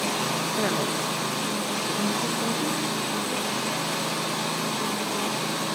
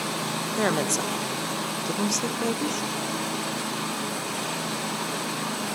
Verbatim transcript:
Now it's okay. Can you sleep like this?